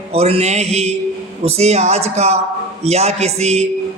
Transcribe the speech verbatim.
और न ही उसे आज का या किसी